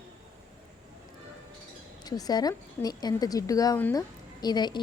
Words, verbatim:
చూసారా ఎంత జిడ్డుగా ఉందో. ఇదే